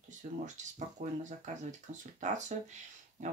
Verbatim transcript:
То есть вы можете спокойно заказывать консультацию.